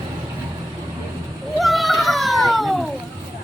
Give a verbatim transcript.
Wow!